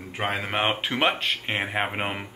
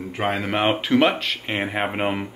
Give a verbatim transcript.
drying them out too much and having them